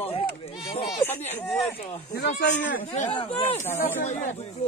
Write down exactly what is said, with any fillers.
他脸不会走。你到三月，你到三月。